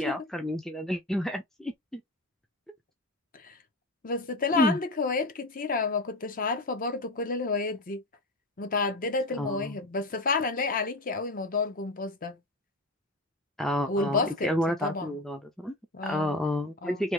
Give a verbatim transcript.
أكتر من كده دلوقتي. بس طلع عندِك هوايات كتيرة، ما كنتش عارفة برضه كل الهوايات دي، متعددة آه. المواهب، بس فعلًا لايق عليكِ أوي موضوع الجمباز ده. آه، أنتِ أول والباسكت مرّة تعرفي طبعًا. الموضوع ده صح؟ آه، آه، آه، وأنتِ آه. ك